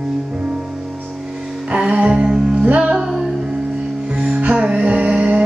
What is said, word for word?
and love her.